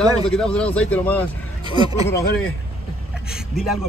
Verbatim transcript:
Vamos a quitarnos el aceite nomás. Hola, profe Rogelio. Dile algo.